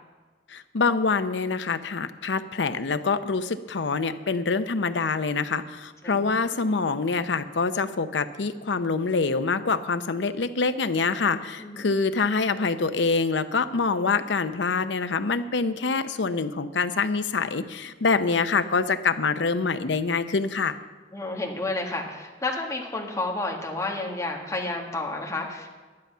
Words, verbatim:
บางวันเนี่ยนะคะถ้าพลาดแผนแล้วก็รู้สึกท้อเนี่ยเป็นเรื่องธรรมดาเลยนะคะเพราะว่าสมองเนี่ยค่ะก็จะโฟกัสที่ความล้มเหลวมากกว่าความสำเร็จเล็กๆอย่างเงี้ยค่ะอืคือมถ้าให้อภัยตัวเองแล้วก็มองว่าการพลาดเนี่ยนะคะมันเป็นแค่ส่วนหนึ่งของการสร้างนิสัยแบบเนี้ยค่ะก็จะกลับมาเริ่มใหม่ได้ง่ายขึ้นค่ะ อืมเห็นด้วยเลยค่ะแล้วถ้ามีคนท้อบ่อยแต่ว่ายังอยากพยายามต่อนะคะ